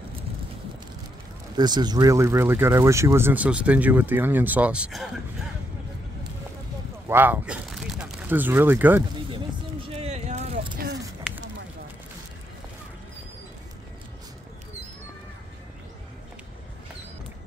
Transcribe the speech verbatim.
This is really, really good. I wish he wasn't so stingy with the onion sauce. Wow. This is really good.